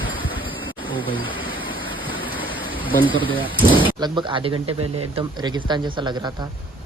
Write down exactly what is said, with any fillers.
ओ भाई बंद कर दो यार। लगभग आधे घंटे पहले एकदम रेगिस्तान जैसा लग रहा था,